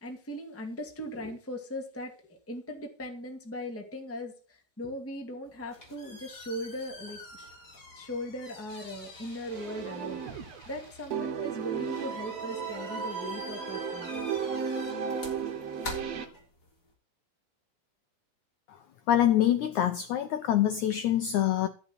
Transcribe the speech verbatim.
And feeling understood reinforces that interdependence by letting us know we don't have to just shoulder like sh- shoulder our uh, inner world alone, that someone is willing to help us carry the weight of our thoughts. Well, and maybe that's why the conversations uh,